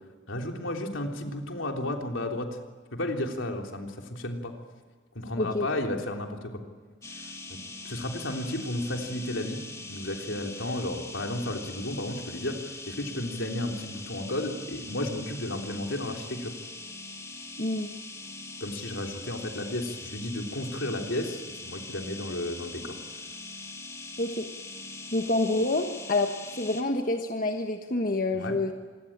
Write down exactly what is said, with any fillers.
rajoute-moi juste un petit bouton à droite, en bas à droite. Tu peux pas lui dire ça, alors ça, ça fonctionne pas. Il comprendra pas, Ok. il va te faire n'importe quoi. Donc, ce sera plus un outil pour nous faciliter la vie, nous accélérer le temps. Genre, par exemple, faire le petit bouton, par contre, tu peux lui dire, est-ce que tu peux me designer un petit bouton en code et moi je m'occupe de l'implémenter dans l'architecture. Hmm. Comme si je rajoutais en fait la pièce. Je lui dis de construire la pièce, c'est moi qui la mets dans le, dans le décor. Ok. Donc en gros, alors c'est vraiment des questions naïves et tout, mais euh, Ouais. je